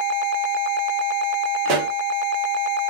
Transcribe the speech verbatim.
(no speech)